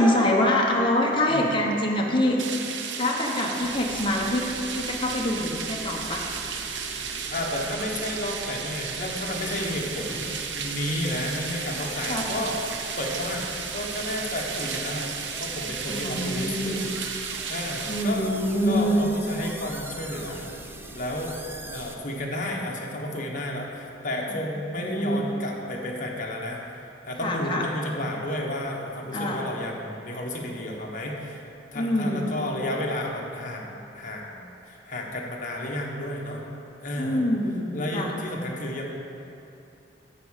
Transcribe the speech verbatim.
สงสัยว่าเอาแล้วถ้าเหตุการณ์จริงกับพี่แล้วจะจับที่เพจมาที่จะเข้าไปดูได้ต่อปะแต่ถ้าไม่ใช่รอบไหนเนี่ยถ้ามันไม่ได้เหตุผลนี้นะไม่ใช่การต้องการก็เปิดว่าก็ไม่ได้แบบคุยกันนะเพราะผมเป็นคนที่ทำดีที่สุดก็ก็ที่จะให้ความช่วยเหลือแล้วคุยกันได้ใช้คำว่าคุยกันได้แล้วแต่คงไม่ได้ย้อนกลับไปเป็นแฟนกันแล้วนะต้องดูต้องดูจังหวะด้วยว่าความรู้สึกที่เรายังมีความรู้สึกดีๆออกมาไหมท่านท่านแล้วก็ระยะเวลาห่างห่างห่างกันมานานหรือยังด้วยเนาะและที่สำคัญคือยัง